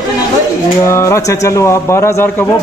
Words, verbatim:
यार अच्छा चलो आप बारह हजार का वो